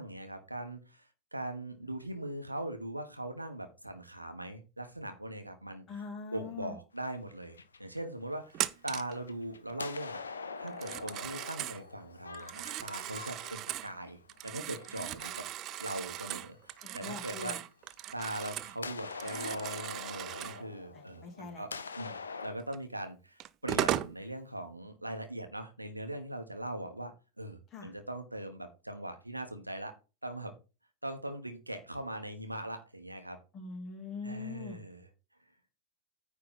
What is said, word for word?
อย่างเงี้ยครับการการดูที่มือเขาหรือดูว่าเขานั่งแบบสั่นขาไหมลักษณะพวกนี้ครับมันอบ่งบาอกได้หมดเลยอย่างเช่นสมมุติว่าตาเราดูเราเล่าเรื่องอะถ้าเกิดคนที่ไม่ตั้งใจฟังเราอะตาเขาจะเป็นประกายจะไม่จดจ่ออยู่กับเราเสมอแต่ถ้าเกิดว่าตาเราเขาดูแบบยังลอยอยู่อะไรอย่างงี้คือเออไม่ใช่แล้วก็อืมเราก็ต้องมีการปรับในเรื่องของรายละเอียดเนาะในเนื้อเรื่องที่เราจะเล่าอะว่าเออค่ะมันจะต้องเติมแบบจังหวะที่น่าสนใจแล้วต้องแบบต้องต้องดึงแกะเข้ามาในหิมะแล้วอย่างเงี้ยครับอืเอมอ